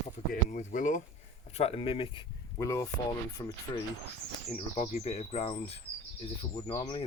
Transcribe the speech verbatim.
propagating with willow. I've tried to mimic willow falling from a tree into a boggy bit of ground as if it would normally.